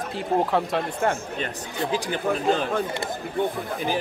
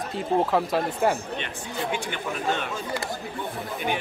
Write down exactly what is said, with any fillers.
people will come to understand. Yes, you're hitting upon a nerve.